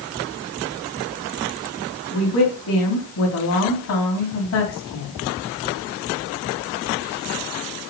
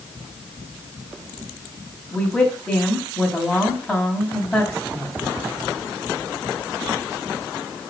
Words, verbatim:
We whip them with a long thong of buckskin.